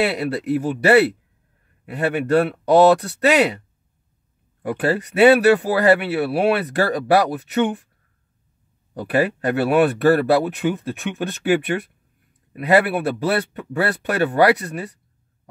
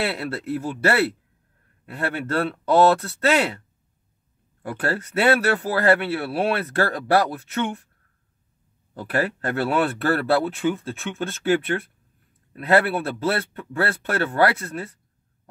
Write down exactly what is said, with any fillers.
in the evil day, and having done all to stand. Okay, stand therefore, having your loins girt about with truth. Okay, have your loins girt about with truth, the truth of the scriptures, and having on the breastplate of righteousness.